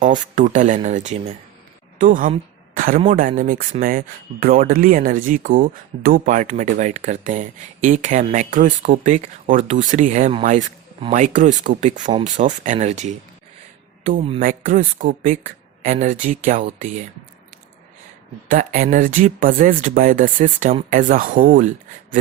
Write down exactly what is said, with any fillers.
Of total energy में। तो हम थर्मोडायनेमिक्स में ब्रॉडली एनर्जी को दो पार्ट में डिवाइड करते हैं, एक है मैक्रोस्कोपिक और दूसरी है माइक्रोस्कोपिक फॉर्म्स ऑफ एनर्जी। तो मैक्रोस्कोपिक एनर्जी क्या होती है? The energy possessed by the system as a whole